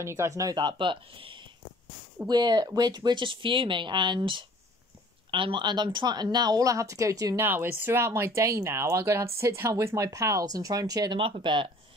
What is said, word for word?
and you guys know that, but we're we're we're just fuming, and and and I'm trying. And now all I have to go do now is throughout my day now, I'm gonna have to sit down with my pals and try and cheer them up a bit.